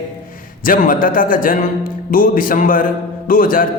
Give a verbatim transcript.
जब मतदाता का जन्म दो दिसंबर दो हज़ार